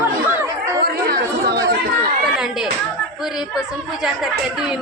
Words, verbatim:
पुरी पुरी पासून पूजा करते.